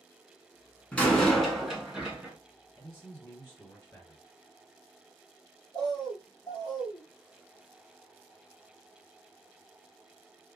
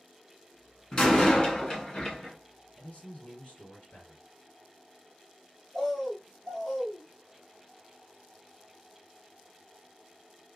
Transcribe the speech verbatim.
Edison's new storage battery.